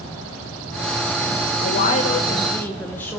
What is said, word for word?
A wide open sweep in the short